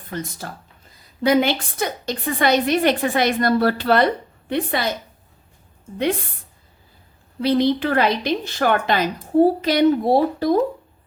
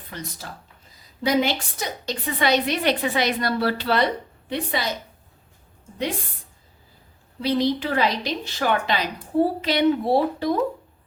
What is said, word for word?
full stop. The next exercise is exercise number twelve. This I this we need to write in shorthand. Who can go to